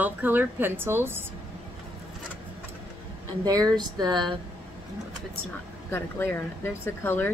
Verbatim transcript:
twelve color pencils. And there's the, I don't know if it's not got a glare on it, there's the colors.